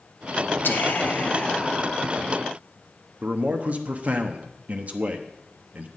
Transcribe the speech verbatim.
The remark was profound in its way, and